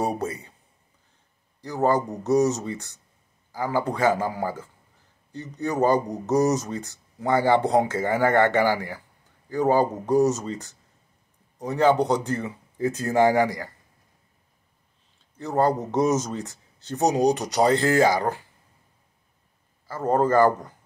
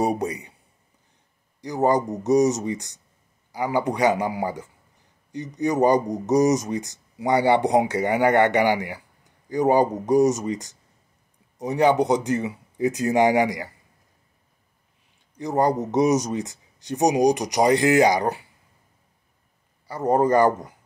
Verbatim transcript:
ogbe ịrụ agwụ goes with anakpụghị ana mmadụ ịrụ agwụ goes with nwaanyị abụghọ nke gị anya ga-aga na ya ịrụ agwụ goes with onye abụghọ di etinye n'anya na ya ịrụ agwụ goes with chifo na otu chọọ ihe ya arụ arụ ọrụ gị agwụ